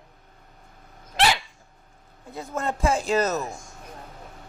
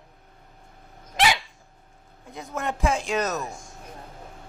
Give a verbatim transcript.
I just want to pet you.